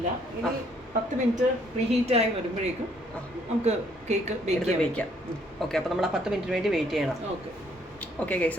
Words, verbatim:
ഇനി പത്ത് minute pre heat ആയി വരുമ്പോഴേക്കും നമുക്ക് കേക്ക് ബേക്ക് ചെയ്യാം. ഓക്കെ, അപ്പോൾ നമ്മൾ ആ പത്ത് മിനിറ്റിന് വേണ്ടി വെയിറ്റ് ചെയ്യണം. Okay okay guys.